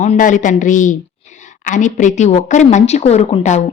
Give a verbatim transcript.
ఉండాలి తండ్రి అని ప్రతి ఒక్కరి మంచి కోరుకుంటావు.